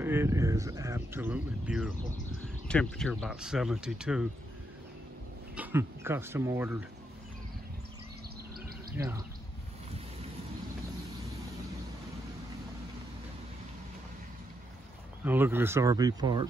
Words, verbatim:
It is absolutely beautiful. Temperature about seventy-two. Custom ordered. Yeah. Now look at this R V park.